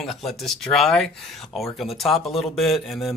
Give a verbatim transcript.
I'll let this dry. I'll work on the top a little bit, and then